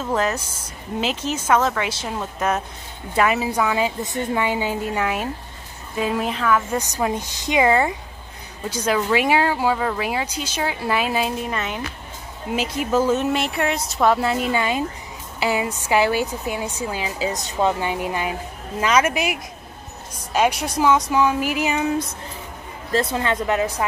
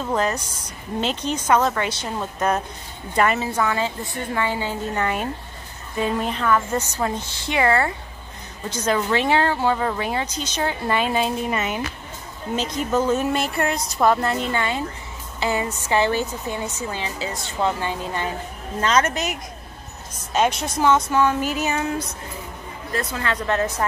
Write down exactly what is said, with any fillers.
Bliss Mickey Celebration with the diamonds on it. This is nine ninety-nine. Then we have this one here, which is a ringer, more of a ringer t-shirt, nine ninety-nine. Mickey Balloon Makers, twelve ninety-nine. And Skyway to Fantasyland is twelve ninety-nine. Not a big, extra small, small, mediums. This one has a better size.